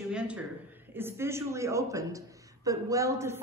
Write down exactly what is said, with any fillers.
you enter is visually opened, but well defined.